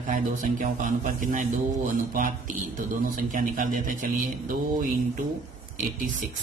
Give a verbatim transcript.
रखा है दो संख्याओं का अनुपात कितना है, दो अनुपात तीन। तो दोनों संख्या निकाल देते हैं। चलिए दो इंटू एटी सिक्स